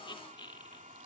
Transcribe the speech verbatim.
(no speech)